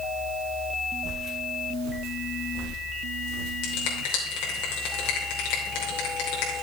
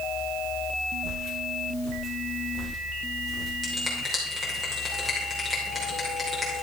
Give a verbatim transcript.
(no speech)